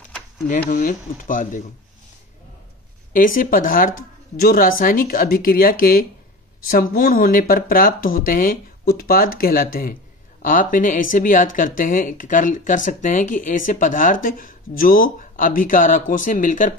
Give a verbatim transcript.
उत्पाद देखो, ऐसे पदार्थ जो रासायनिक अभिक्रिया के संपूर्ण होने पर प्राप्त होते हैं उत्पाद कहलाते हैं। आप इन्हें ऐसे भी याद करते हैं कर, कर सकते हैं कि ऐसे पदार्थ जो अभिकारकों से मिलकर